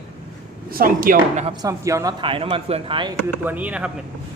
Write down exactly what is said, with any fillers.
ซ่อมเกลียวนะครับซ่อมเกลียวน็อตถ่ายน้ำมันเฟืองท้ายคือตัวนี้นะครับเนี่ย